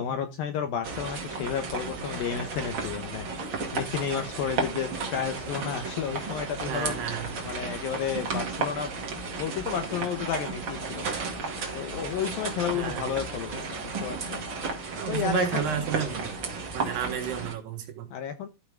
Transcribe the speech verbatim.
তোমার হচ্ছে আমি ধরো বার্সেলোনাকে সেইভাবে ফলো করতাম এমএসএন এর দিয়ে, মানে মেসি নেইমার সুয়ারেজ যে ট্রায়ালস গুলো না আসলে ওই সময়টাতে ধরো মানে একেবারে বার্সেলোনা বলতে তো বার্সেলোনা বলতে থাকে মেসি ছিল, ওই সময় খেলাগুলো খুব ভালোভাবে ফলো করতাম। ওই আর খেলা আসলে মানে আমেজই অন্যরকম ছিল। আর এখন